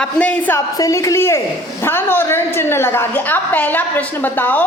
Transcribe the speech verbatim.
अपने हिसाब से लिख लिए, धन और ऋण चिन्ह लगा के। अब पहला प्रश्न बताओ,